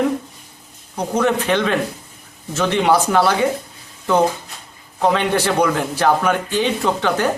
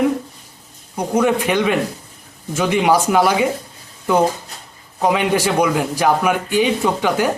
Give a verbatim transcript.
পুকুরে ফেলবেন যদি মাছ না লাগে, তো কমেন্ট এসে বলবেন যে আপনার এই টোপটাতে